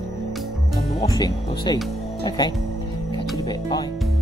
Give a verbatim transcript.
and the washing. We'll see. Okay, catch you in a bit. Bye.